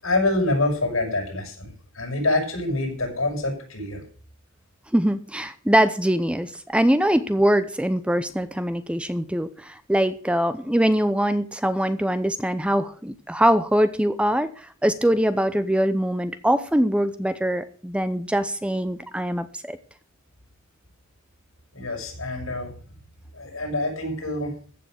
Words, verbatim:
I will never forget that lesson, and it actually made the concept clear. That's genius. And you know, it works in personal communication too. Like uh, when you want someone to understand how how hurt you are, a story about a real moment often works better than just saying I am upset. Yes, and uh, and I think. Uh,